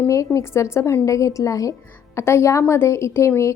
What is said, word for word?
मी एक मिक्सरचं भांडं घेतलं आहे. आता यामध्ये इथे मी एक